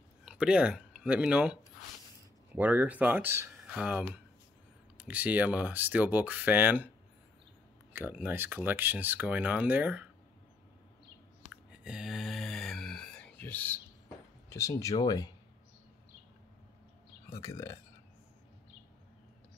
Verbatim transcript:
but yeah, let me know what are your thoughts. Um, you see, I'm a Steelbook fan. Got nice collections going on there, and just just enjoy. Look at that.